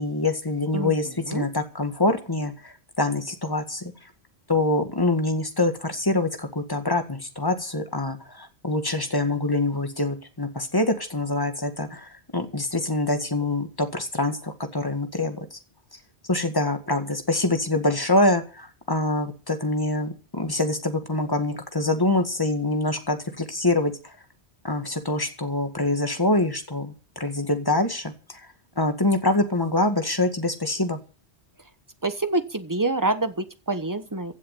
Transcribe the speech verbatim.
И если для него Мгм. действительно так комфортнее в данной ситуации, то, ну, мне не стоит форсировать какую-то обратную ситуацию, а лучшее, что я могу для него сделать напоследок, что называется, это, ну, действительно дать ему то пространство, которое ему требуется. Слушай, да, правда, спасибо тебе большое. А, вот это мне беседа с тобой помогла мне как-то задуматься и немножко отрефлексировать все то, что произошло и что произойдет дальше. А, ты мне правда помогла. Большое тебе спасибо. Спасибо тебе, рада быть полезной.